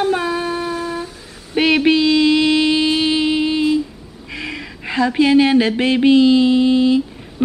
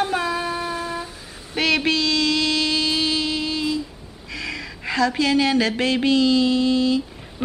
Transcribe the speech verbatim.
Mama, baby， 好漂亮的 baby。